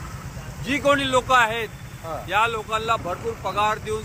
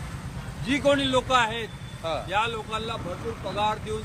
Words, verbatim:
जी कोणी लोक आहेत या लोकांना भरपूर पगार देऊन